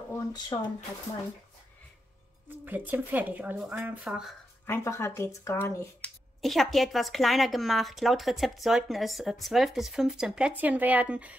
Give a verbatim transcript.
und schon hat man Plätzchen fertig. Also einfach, einfacher geht es gar nicht. Ich habe die etwas kleiner gemacht. Laut Rezept sollten es zwölf bis fünfzehn Plätzchen werden.